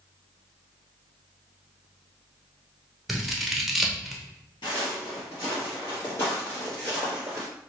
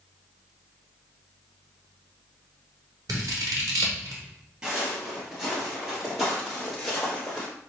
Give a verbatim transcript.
(no speech)